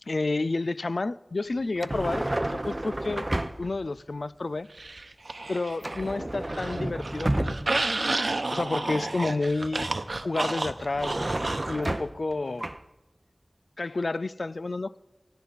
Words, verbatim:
Eh, y el de chamán, yo sí lo llegué a probar, pues fue que uno de los que más probé, pero no está tan divertido. O sea, porque es como muy jugar desde atrás y un poco calcular distancia. Bueno, no